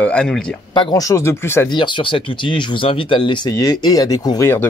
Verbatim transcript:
à nous le dire. Pas grand chose de plus à dire sur cet outil, je vous invite à l'essayer et à découvrir de